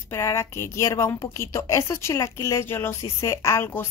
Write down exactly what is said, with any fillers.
esperar a que hierva un poquito. Estos chilaquiles yo los hice algo